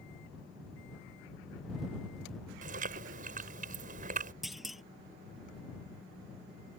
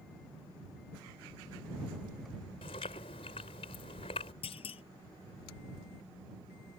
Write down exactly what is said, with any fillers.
(no speech)